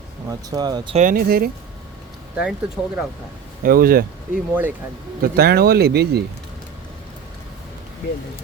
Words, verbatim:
અચ્છા છ ની થઈ રહી ત્રણ તો છોકરાઓ ખાય એવું છે ઈ મોળે ખાય તો ત્રણ ઓલી બીજી બે